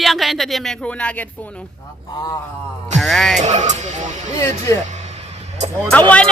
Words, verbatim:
Bianca Entertainment Crew now get phone. Ah. All right. D J. I want